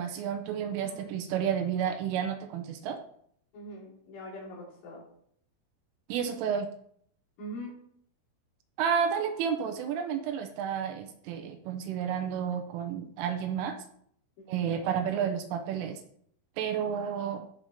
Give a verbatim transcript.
información, tú le enviaste tu historia de vida y ya no te contestó. Uh-huh. Ya, ya no me ha contestado. Y eso fue hoy. Uh-huh. Ah, dale tiempo, seguramente lo está este, considerando con alguien más eh, para ver lo de los papeles. Pero